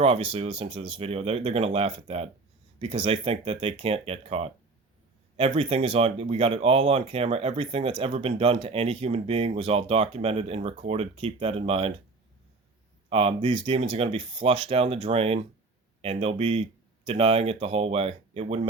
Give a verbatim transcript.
obviously listen to this video, they're, they're going to laugh at that because they think that they can't get caught. Everything is on, we got it all on camera. Everything that's ever been done to any human being was all documented and recorded. Keep that in mind. Um, these demons are going to be flushed down the drain, and they'll be denying it the whole way. It wouldn't